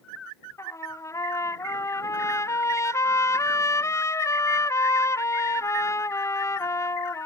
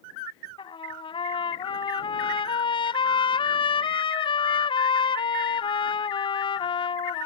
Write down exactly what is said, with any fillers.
(no speech)